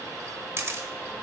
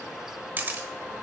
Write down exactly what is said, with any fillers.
(no speech)